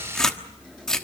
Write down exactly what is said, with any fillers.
(no speech)